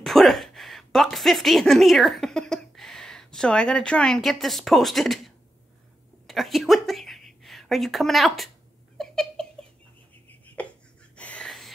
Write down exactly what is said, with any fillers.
put a buck fifty in the meter. So I gotta try and get this posted. Are you in there? Are you coming out?